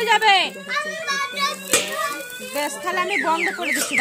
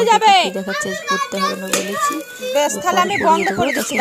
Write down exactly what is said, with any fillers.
যাবে দেখাচ্ছে পড়তে হবে না বলেছি বেশ তাহলে আমি বন্ধ করে দিচ্ছি।